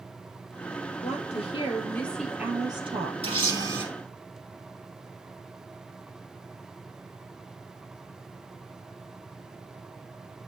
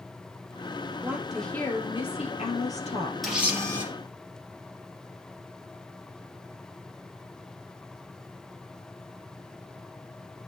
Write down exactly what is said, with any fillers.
Want to hear Missy Alice talk.